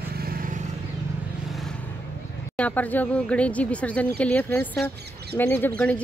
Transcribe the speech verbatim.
यहाँ पर जब गणेश जी विसर्जन के लिए फ्रेंड्स मैंने जब गणेश जी